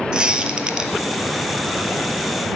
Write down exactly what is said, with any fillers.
(no speech)